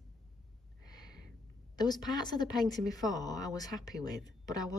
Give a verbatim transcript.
There was parts of the painting before I was happy with, but I wasn't